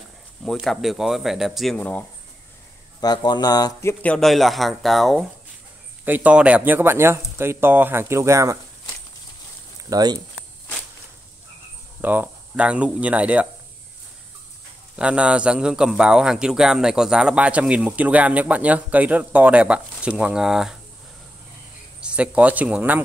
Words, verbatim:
Mỗi cặp đều có vẻ đẹp riêng của nó. Và còn à, tiếp theo đây là hàng cáo cây to đẹp nha các bạn nhé. Cây to hàng kg ạ. Đấy. Đó, đang nụ như này đấy ạ. Lan à, dáng hương cầm báo hàng kg này có giá là ba trăm nghìn một kg nhé các bạn nhé. Cây rất to đẹp ạ. Chừng khoảng à, sẽ có chừng khoảng năm